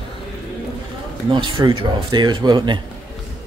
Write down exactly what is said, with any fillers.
A nice fruit draft here as well, isn't there?